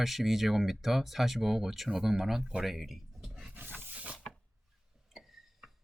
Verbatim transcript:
팔십이 제곱미터 사십오억 오천오백만 원 거래일이.